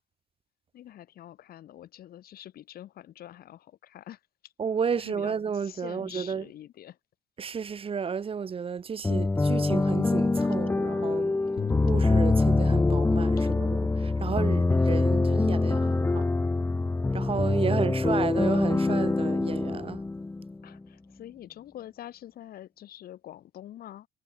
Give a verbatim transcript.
那个还挺好看的，我觉得就是比《甄嬛传》还要好看，我也是，比较我也这么觉得。我现觉得实一点。是是是，而且我觉得剧情剧情很紧凑，然后故事情节很饱满什么的，然后人就是演的也很好，然后也很帅，都有很帅的演员。所以你中国的家是在就是广东吗？